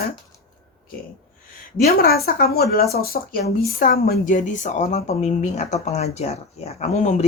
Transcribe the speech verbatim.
Oke. Dia merasa kamu adalah sosok yang bisa menjadi seorang pembimbing atau pengajar. Ya, kamu memberi